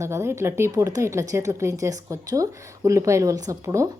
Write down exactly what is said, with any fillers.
కదా ఇట్లా టీ పొడితో ఇట్లా చేతులు క్లీన్ చేసుకోవచ్చు ఉల్లిపాయలు వలిసినప్పుడు.